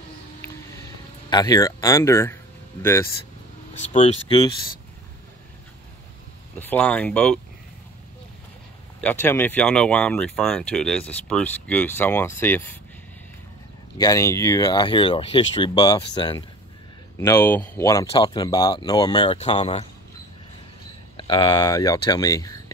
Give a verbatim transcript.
Out here under this spruce goose, the flying boat. Y'all tell me if y'all know why I'm referring to it as a spruce goose. I want to see if got any of you out here that are history buffs and know what I'm talking about, know Americana. Uh, y'all tell me